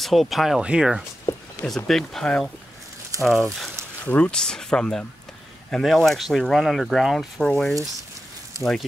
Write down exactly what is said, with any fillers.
This whole pile here is a big pile of roots from them, and they'll actually run underground for a ways. Like